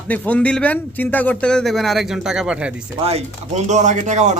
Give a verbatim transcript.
আপনি ফোন দিবেন, চিন্তা করতে করতে দেখবেন আরেকজন টাকা পাঠিয়ে দিছে। ভাই ফোন দেওয়ার আগে টাকা